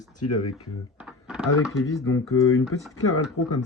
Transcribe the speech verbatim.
style avec, euh, avec les vis. Donc euh, une petite Clairol Pro comme